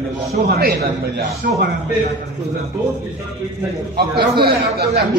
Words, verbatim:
Shohan Shohan